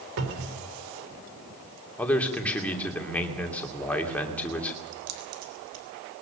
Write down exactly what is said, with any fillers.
Others contribute to the maintenance of life and to its